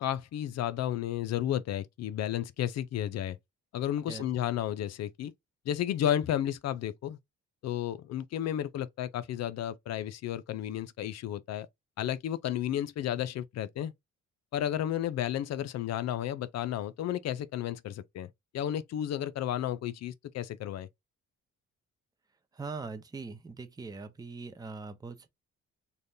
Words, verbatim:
काफ़ी ज़्यादा उन्हें ज़रूरत है कि बैलेंस कैसे किया जाए। अगर उनको यस। समझाना हो जैसे कि जैसे कि जॉइंट फैमिलीज़ का आप देखो, तो उनके में मेरे को लगता है काफ़ी ज़्यादा प्राइवेसी और कन्वीनियंस का इश्यू होता है। हालाँकि वो कन्वीनियंस पे ज़्यादा शिफ्ट रहते हैं, पर अगर हमें उन्हें बैलेंस अगर समझाना हो या बताना हो, तो हम उन्हें कैसे कन्विंस कर सकते हैं? या उन्हें चूज़ अगर करवाना हो कोई चीज़, तो कैसे करवाएँ? हाँ जी, देखिए अभी अ, बहुत